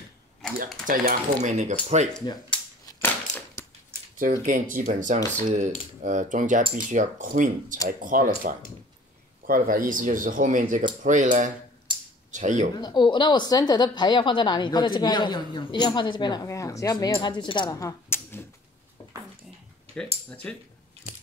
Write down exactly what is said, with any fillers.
压再压后面那个 plate。这个 game 基本上是呃庄家必须要 queen 才 qualify。qualify 意思就是后面这个 plate 呢才有。我那我 center 的牌要放在哪里？放在这边的，一样放在这边的。OK 好，只要没有他就知道了哈。OK。Okay, that's it.